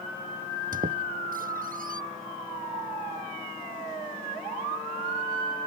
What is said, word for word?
(no speech)